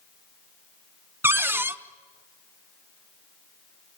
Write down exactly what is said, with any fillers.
(no speech)